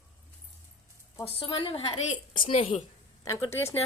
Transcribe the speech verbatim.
पशु माने भारी स्नेही तांको टिके स्नेह